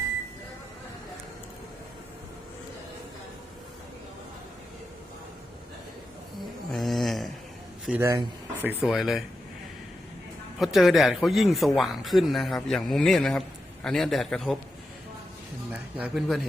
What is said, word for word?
นี่สีแดงสวยๆเลยพอเจอแดดเขายิ่งสว่างขึ้นนะครับอย่างมุมนี้เห็นไหมครับอันนี้แดดกระทบเห็นไหมอยากให้เพื่อนๆเห็น